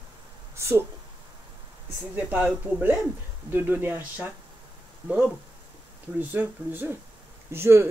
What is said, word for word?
So, ce n'est pas un problème de donner à chaque membre plus un, plus un. Je